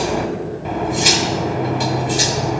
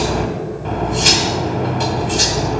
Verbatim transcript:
(no speech)